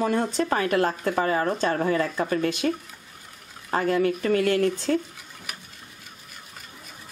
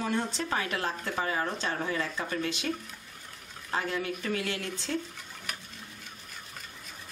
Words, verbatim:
মনে হচ্ছে পানিটা লাগতে পারে আরও চার ভাগের এক কাপের বেশি। আগে আমি একটু মিলিয়ে নিচ্ছি।